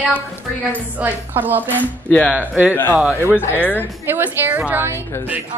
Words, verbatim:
out for you guys to like cuddle up in? Yeah, it uh, it was air. It was air drying.